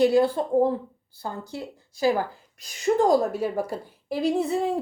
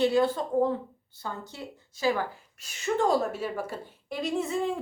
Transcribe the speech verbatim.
geliyorsa on sanki şey var. Şu da olabilir bakın. Evinizin